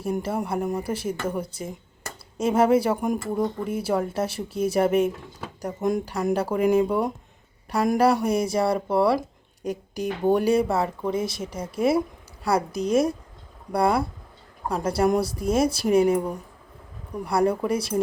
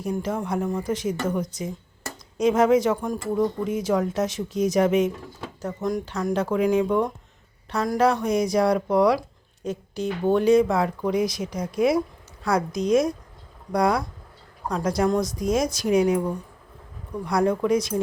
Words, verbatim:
চিকেনটাও ভালো মতো সিদ্ধ হচ্ছে। এভাবে যখন পুরোপুরি জলটা শুকিয়ে যাবে তখন ঠান্ডা করে নেব। ঠান্ডা হয়ে যাওয়ার পর একটি বোলে বার করে সেটাকে হাত দিয়ে বা কাঁটা চামচ দিয়ে ছিঁড়ে নেব। খুব ভালো করে ছিঁড়ে